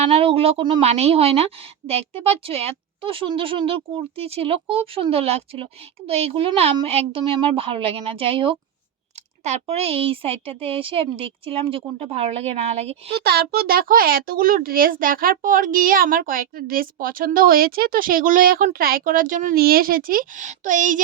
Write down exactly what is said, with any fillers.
আনার ওগুলো কোনো মানেই হয় না। দেখতে পাচ্ছ এত সুন্দর সুন্দর কুর্তি ছিল, খুব সুন্দর লাগছিল, কিন্তু এইগুলো না একদমই আমার ভালো লাগে না। যাই হোক, তারপরে এই সাইডটাতে এসে আমি দেখছিলাম যে কোনটা ভালো লাগে না লাগে। তো তারপর দেখো এতগুলো ড্রেস দেখার পর গিয়ে আমার কয়েকটা ড্রেস পছন্দ হয়েছে, তো সেগুলোই এখন ট্রাই করার জন্য নিয়ে এসেছি। তো এই যে